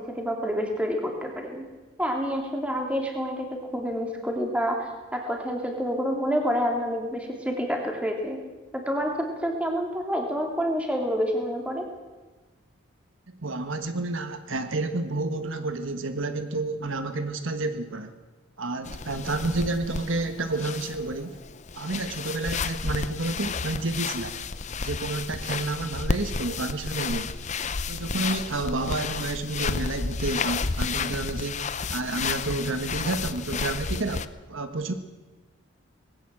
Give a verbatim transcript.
পরিস্থিতি বা পরিবেশ তৈরি করতে পারি। হ্যাঁ, আমি আসলে আগের সময়টাকে খুবই মিস করি, বা এক কথায় যদি ওগুলো মনে পড়ে আমি অনেক বেশি স্মৃতিকাতর হয়ে যাই। তা তোমার ক্ষেত্রে কি এমনটা হয়? তোমার কোন বিষয়গুলো বেশি মনে পড়ে? দেখো, আমার জীবনে না আহ, এরকম বহু ঘটনা ঘটেছে যেগুলো কিন্তু মানে আমাকে নস্টালজিয়া ফিল করায়। আর আহ, তার মধ্যে যদি আমি তোমাকে একটা উদাহরণ হিসেবে বলি, আমি না ছোটবেলায় অনেক মানে কি বলতো আমি চেয়েছিলাম যে কোনো একটা খেলনা আমার ভালো লেগেছিল তো আমি সেটা নেবো। তো যখন আমি আহ, বাবা এবং মায়ের সঙ্গে যে মেলায় ঘুরতে যেতাম, আর তোমাদের আমি যে আর আমরা তো গ্রামে থেকে যেতাম, তো গ্রামে থেকে না আহ, প্রচুর